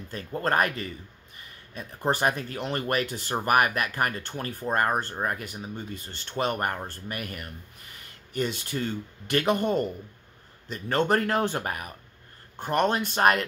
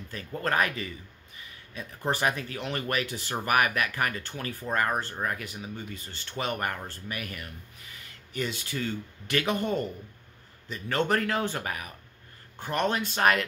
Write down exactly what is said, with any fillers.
and think, what would I do? And of course, I think the only way to survive that kind of twenty-four hours, or I guess in the movies it was twelve hours of mayhem, is to dig a hole that nobody knows about, crawl inside it